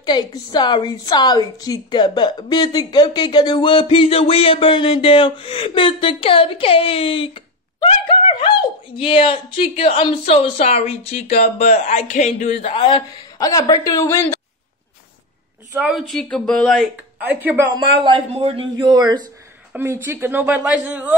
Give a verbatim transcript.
Okay, sorry, sorry, Chica, but Mister Cupcake got a one piece of weed burning down. Mister Cupcake! Lifeguard, help! Yeah, Chica, I'm so sorry, Chica, but I can't do this. I, I gotta break through the window. Sorry, Chica, but, like, I care about my life more than yours. I mean, Chica, nobody likes it.